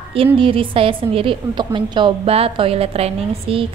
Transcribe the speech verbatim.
in diri saya sendiri untuk mencoba toilet training sih,